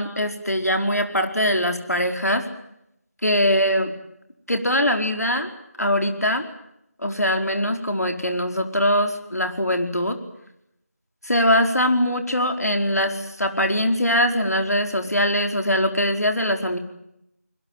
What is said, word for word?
este, ya muy aparte de las parejas, que, que toda la vida, ahorita, o sea, al menos como de que nosotros, la juventud, se basa mucho en las apariencias, en las redes sociales, o sea, lo que decías de las amistades